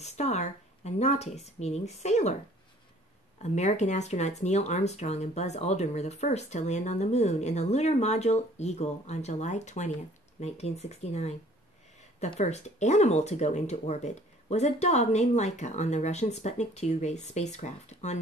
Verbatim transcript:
star, and nautes, meaning sailor. American astronauts Neil Armstrong and Buzz Aldrin were the first to land on the moon in the lunar module Eagle on July twentieth, nineteen sixty-nine. The first animal to go into orbit was a dog named Laika on the Russian Sputnik two spacecraft on